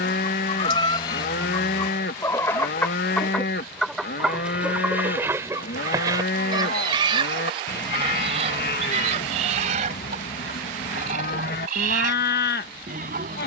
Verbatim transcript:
Yeah.